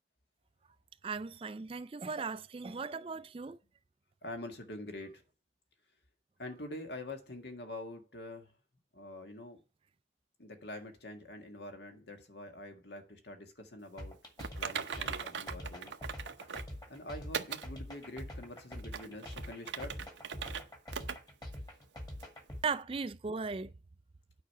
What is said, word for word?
I'm fine. Thank you for asking. What about you? I'm also doing great. And today I was thinking about, uh, uh, you know, the climate change and environment. That's why I would like to start discussion about climate change and environment. And I hope it would be a great conversation between us. So can we start? Yeah, please go ahead.